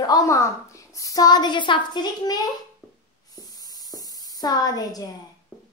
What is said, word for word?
Ama sadece saftirik mi? Sadece.